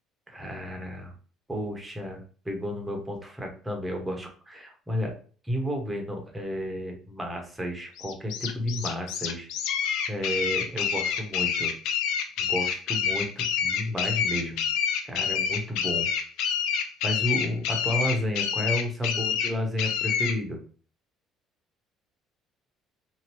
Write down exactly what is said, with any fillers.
Cara, poxa, pegou no meu ponto fraco também. Eu gosto, olha, envolvendo eh, massas, qualquer tipo de massas, eh, eu gosto muito. Gosto muito demais mesmo. Cara, muito bom. Mas o, a tua lasanha, qual é o sabor de lasanha preferido?